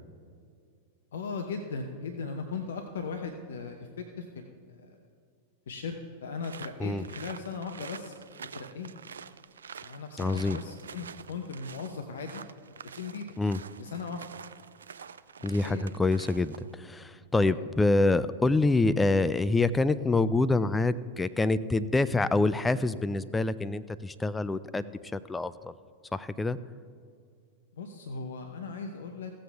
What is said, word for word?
آه جدًا، جدًا. أنا كنت أكتر واحد effective في ال في الشركة، ده أنا اترقيت إمم. في خلال سنة واحدة بس اترقيت. يعني أنا في سنة واحدة عظيم. بس كنت من موظف عادي لteam leader إمم. في سنة واحدة. دي حاجة كويسة جدًا. طيب قُل لي آآ هي كانت موجودة معاك كانت الدافع أو الحافز بالنسبة لك إن أنت تشتغل وتأدّي بشكل أفضل، صح كده؟ بُص، هو أنا عايز أقول لك